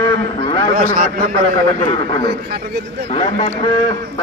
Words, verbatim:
লাল